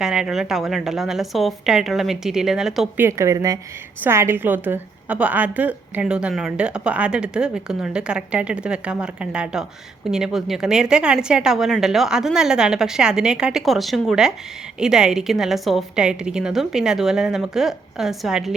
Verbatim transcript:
ായിട്ടുള്ള towel ഉണ്ടല്ലോ, നല്ല soft ആയിട്ടുള്ള മെറ്റീരിയൽ, നല്ല തൊപ്പിയൊക്കെ വരുന്നത് സ്വാഡിൽ ക്ലോത്ത്. അപ്പോൾ അത് രണ്ട് മൂന്നെണ്ണം ഉണ്ട്. അപ്പോൾ അതെടുത്ത് വെക്കുന്നുണ്ട്. കറക്റ്റായിട്ട് എടുത്ത് വെക്കാൻ മറക്കണ്ട കേട്ടോ, കുഞ്ഞിനെ പൊതിഞ്ഞ് വെക്കാം. നേരത്തെ കാണിച്ച ടവലുണ്ടല്ലോ അത് നല്ലതാണ്, പക്ഷേ അതിനെക്കാട്ടി കുറച്ചും കൂടെ ഇതായിരിക്കും നല്ല സോഫ്റ്റ് ആയിട്ടിരിക്കുന്നതും. പിന്നെ അതുപോലെ തന്നെ നമുക്ക് സ്വാഡിൽ